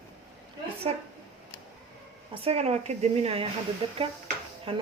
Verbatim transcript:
asagana waa ka daminayaa hadda dabka.